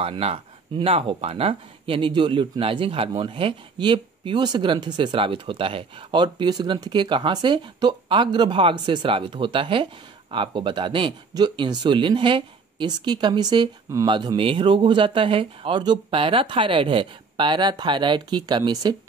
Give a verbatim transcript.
पाना, ना हो पाना, यानी जो ल्यूटिनाइजिंग हार्मोन है ये पीयूष ग्रंथि से स्रावित होता है। और पीयूष ग्रंथि के कहाँ से, तो अग्रभाग से स्रावित होता है। आपको बता दें जो इंसुलिन है इसकी कमी से मधुमेह रोग हो जाता है, और जो पैराथायराइड है पैराथायराइड की कमी से